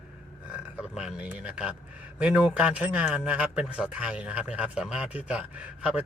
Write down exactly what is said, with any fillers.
ประมาณนี้นะครับเมนูการใช้งานนะครับเป็นภาษาไทยนะครับนะครับสามารถที่จะเข้าไป